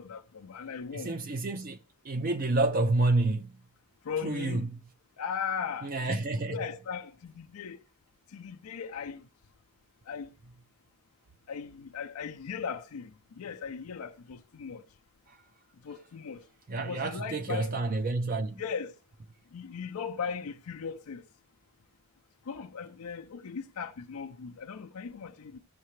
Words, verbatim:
that number, and I It won. seems it seems he, he made a lot of money From through me, you. ah, till the day I stand, till the day, till the day I, I, I, I, I yell at him. Yes, I yell at him. It was too much. It was too much You, ha- you because he have to liked take your buying. stand eventually. Yes, he, he loved buying inferior things. Come, uh, uh, okay, this tap is not good. I don't know. Can you come and change it?